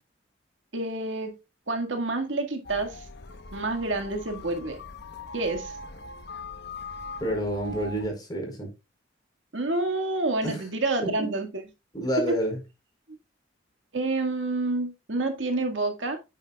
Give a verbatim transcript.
Eh, cuanto más le quitas, más grande se vuelve. ¿Qué es? Perdón, pero yo ya sé eso. No, bueno, te tiro otra entonces. Dale, dale. Em, no tiene boca,